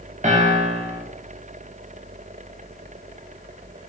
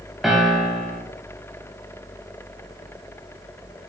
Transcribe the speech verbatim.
(no speech)